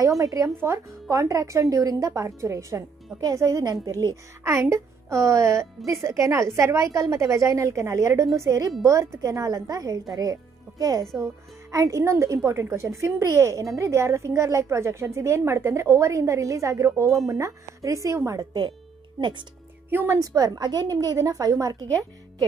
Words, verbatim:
myometrium for contraction during the parturition. Okay, so ಇದು ನೆನಪಿರಲಿ. And this canal cervical ಮತ್ತು vaginal canal ಎರಡನ್ನೂ ಸೇರಿ ಬರ್ತ್ ಕೆನಾಲ್ ಅಂತ ಹೇಳ್ತಾರೆ. ಓಕೆ, ಸೊ ಆ್ಯಂಡ್ ಇನ್ನೊಂದು ಇಂಪಾರ್ಟೆಂಟ್ ಕ್ವಶನ್, ಫಿಂಬ್ರಿಯೇ ಏನಂದರೆ they are the finger like projections. ಇದೇನು ಮಾಡುತ್ತೆ ಅಂದರೆ ಓವರಿಯಿಂದ ರಿಲೀಸ್ ಆಗಿರೋ ಓವಮನ್ನು ರಿಸೀವ್ ಮಾಡುತ್ತೆ. ನೆಕ್ಸ್ಟ್ ಹ್ಯೂಮನ್ ಸ್ಪರ್ಮ್, ಅಗೇನ್ ನಿಮಗೆ ಇದನ್ನು ಫೈವ್ ಮಾರ್ಕಿಗೆ